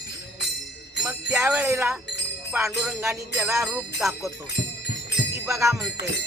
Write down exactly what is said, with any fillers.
मग त्यावेळेला पांडुरंगाने त्याला रूप दाखवतो. ती बघा म्हणते